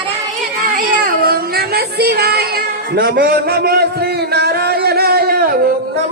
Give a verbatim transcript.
ఓం నమః శివాయ. నమో నమో శ్రీ నారాయణాయ. ఓం నమః